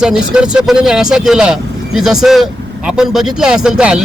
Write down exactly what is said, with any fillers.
निष्कर्षपणे असा केला की जसं आपण बघितलं असेल तर